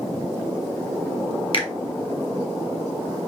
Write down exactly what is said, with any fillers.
(no speech)